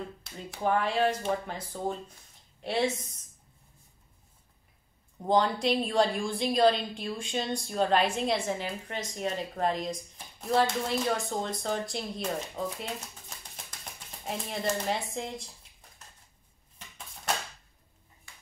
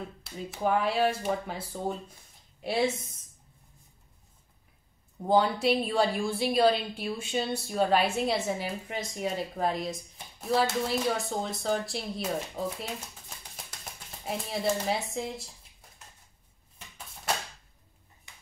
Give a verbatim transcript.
requires, what my soul is wanting. You are using your intuitions. You are rising as an empress here, Aquarius. You are doing your soul searching here, okay? Any other message?